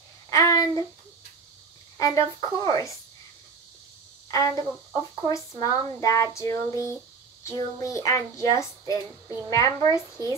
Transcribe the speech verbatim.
And and of course, and of course, Mom, Dad, Julie, Julie, and Justin remembers his